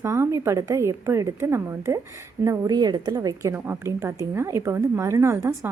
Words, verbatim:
சாமி படத்தை எப்போ எடுத்து நம்ம வந்து இந்த உரிய இடத்துல வைக்கணும் அப்படின்னு பார்த்திங்கன்னா, இப்போ வந்து மறுநாள் தான்